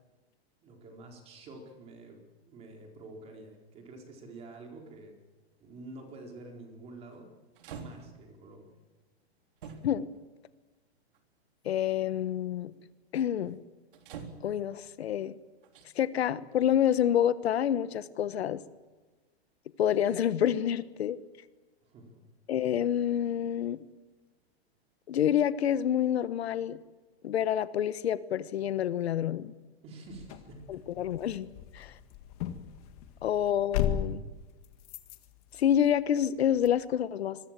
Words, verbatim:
lo que más shock me, me provocaría? ¿Qué crees que sería algo que no puedes ver en ningún lado más que en Colombia? Eh, uy, no sé. Es que acá, por lo menos en Bogotá, hay muchas cosas que podrían sorprenderte. Eh, yo diría que es muy normal ver a la policía persiguiendo a algún ladrón. Algo normal. O sí, yo diría que eso, es eso es de las cosas más